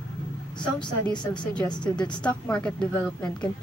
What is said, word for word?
Some studies have suggested that stock market development can